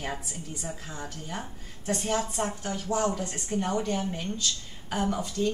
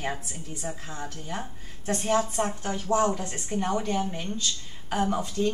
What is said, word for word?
Herz in dieser Karte, ja. Das Herz sagt euch, wow, das ist genau der Mensch, ähm, auf den